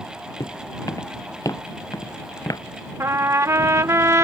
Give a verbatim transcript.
(no speech)